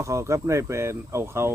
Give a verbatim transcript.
เขากับได้เป็นเอาเขา